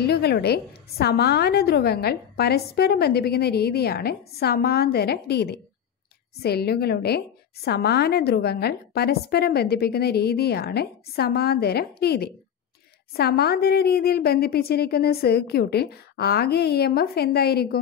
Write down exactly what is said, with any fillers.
സെല്ലുകളുടെ സമാന ധ്രുവങ്ങൾ പരസ്പരം ബന്ധിപ്പിക്കുന്ന രീതിയാണ് സമാന്തര രീതി. സെല്ലുകളുടെ സമാന ധ്രുവങ്ങൾ പരസ്പരം ബന്ധിപ്പിക്കുന്ന രീതിയാണ് സമാന്തര രീതി. സമാന്തര രീതിയിൽ ബന്ധിപ്പിച്ചിരിക്കുന്ന സർക്യൂട്ടിൽ ആകെ ഇ എം എഫ് എന്തായിരിക്കും?